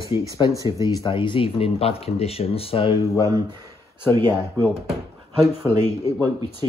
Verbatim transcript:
expensive these days, even in bad conditions. So um so yeah, we'll hopefully it won't be too